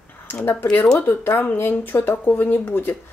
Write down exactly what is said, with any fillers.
на природу, там у меня ничего такого не будет.